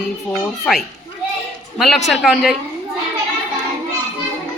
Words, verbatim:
Four five మళ్ళీ ఒకసారి count చేయి.